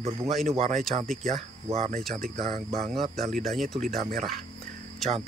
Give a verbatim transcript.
Berbunga ini warnanya cantik ya, warnanya cantik banget dan lidahnya itu lidah merah. Cantik.